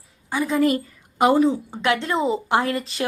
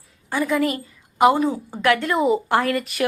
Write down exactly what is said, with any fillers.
అనగానే అవును గదిలో ఆయన